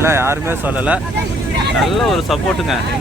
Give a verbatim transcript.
யாருமே சொல்லலை. நல்ல ஒரு சப்போர்ட்டுங்க.